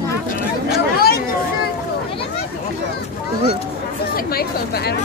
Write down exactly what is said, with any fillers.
Go in the circle. It's just like my phone, but I don't